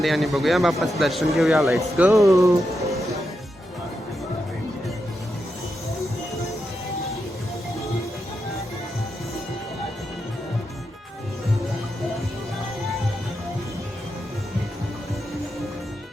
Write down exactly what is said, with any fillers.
आणि बघूया बाप्पाचं दर्शन घेऊया. Let's go.